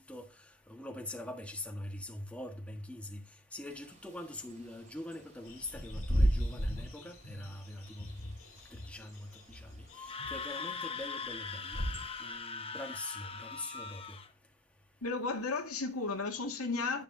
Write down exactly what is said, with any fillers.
uno penserà vabbè ci stanno Harrison Ford, Ben Kingsley, si regge tutto quanto sul giovane protagonista che è un attore giovane all'epoca, era, aveva tipo tredici anni, quattordici anni, che è veramente bello bello bello, mm, bravissimo, bravissimo proprio. Me lo guarderò di sicuro, me lo sono segnato